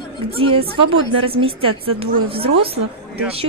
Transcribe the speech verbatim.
где свободно разместятся двое взрослых, да еще